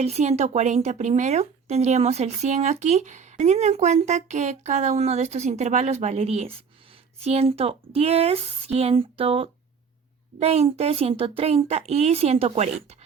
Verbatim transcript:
el ciento cuarenta primero, tendríamos el cien aquí, teniendo en cuenta que cada uno de estos intervalos vale diez. ciento diez, ciento veinte, ciento treinta y ciento cuarenta.